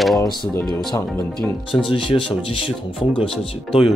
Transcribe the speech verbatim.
L R 四的流畅、稳定，甚至一些手机系统风格设计都有